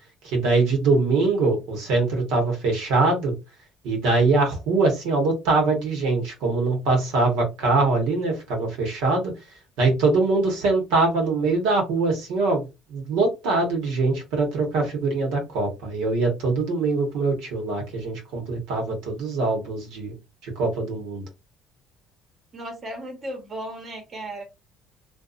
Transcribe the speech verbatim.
que daí de domingo o centro estava fechado e daí a rua assim, ó, lotava de gente, como não passava carro ali, né, ficava fechado, daí todo mundo sentava no meio da rua assim, ó, lotado de gente para trocar a figurinha da Copa. Eu ia todo domingo com meu tio lá, que a gente completava todos os álbuns de, de Copa do Mundo. Nossa, é muito bom, né, cara?